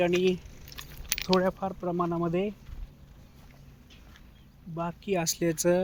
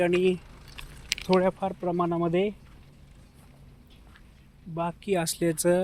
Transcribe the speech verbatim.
आणि थोड्याफार प्रमाणामध्ये बाकी असल्याचं